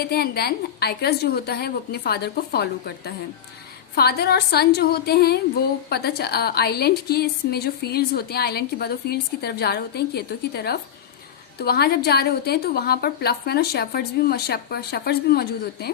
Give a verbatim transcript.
And then आइकरस जो होता है वो अपने फादर को फॉलो करता है। फादर और सन जो होते हैं वो पता आइलैंड की इसमें जो फील्ड्स होते हैं, आइलैंड के बाद वो फील्ड्स की तरफ जा रहे होते हैं, खेतों की तरफ। तो वहां जब जा रहे होते हैं तो वहां पर प्लफमैन और शेफर्ड्स भी शेफर्ड्स भी मौजूद होते हैं।